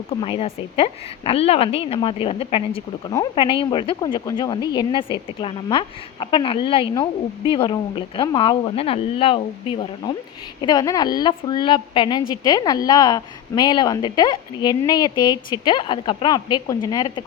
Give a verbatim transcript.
மைதா சேர்த்து நல்லா வந்து இந்த மாதிரி வந்து பிணைஞ்சு கொடுக்கணும். பிணையும் பொழுது கொஞ்சம் கொஞ்சம் வந்து எண்ணெய் சேர்த்துக்கலாம் நம்ம. அப்போ நல்லா இன்னும் உப்பி வரும், உங்களுக்கு மாவு வந்து நல்லா உப்பி வரணும். இதை வந்து நல்லா ஃபுல்லாக பிணைஞ்சிட்டு நல்லா மேலே வந்துட்டு எண்ணெயை தேய்ச்சிட்டு அதுக்கப்புறம் அப்படியே கொஞ்சம் நேரத்துக்கு